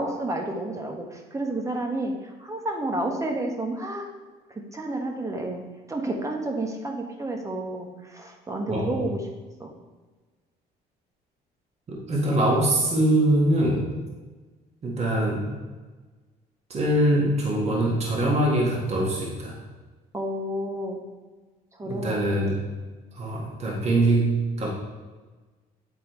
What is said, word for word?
라오스 말도 너무 잘하고 그래서 그 사람이 항상 뭐 라오스에 대해서 막 극찬을 하길래 좀 객관적인 시각이 필요해서 너한테 물어보고 어, 싶었어. 일단 라오스는 일단 제일 좋은 거는 저렴하게 갔다 올 수 있다. 어, 저렴하게. 일단은 어, 일단 비행기 값